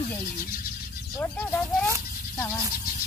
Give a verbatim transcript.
जाएगी।